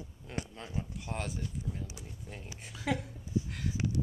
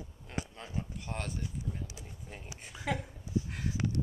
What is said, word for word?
I might want to pause it for a minute, let me think.